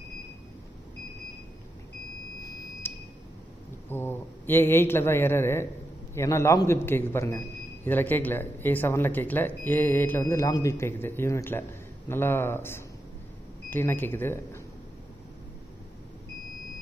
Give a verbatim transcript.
இப்போது ஏ எயிட்டில் தான் எரரு, ஏன்னா லாங் பீப் கேட்குது பாருங்கள். இதில் கேட்கல, ஏ செவனில் கேட்கல, ஏ எயிட்டில் வந்து லாங் பீப் கேட்குது. யூனிட்டில் நல்லா க்ளீனாக கேட்குது.